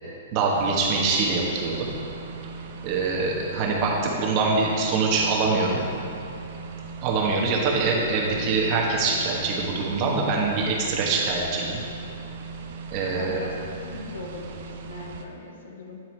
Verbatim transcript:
dalga geçme işiyle yapılıyordu. Ee, hani baktık bundan bir sonuç alamıyorum. Alamıyoruz. Ya tabii ev, evdeki herkes şikayetçiydi bu durumdan da ben bir ekstra şikayetçiydim. Ee,